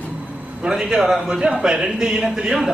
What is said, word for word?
குறைஞ்சிட்டே வர போச்சு. அப்ப ரெண்டு இனத்திலையும்